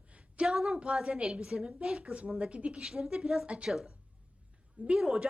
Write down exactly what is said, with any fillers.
Canım pazen elbisemin bel kısmındaki dikişleri de biraz açıldı. Bir Ocak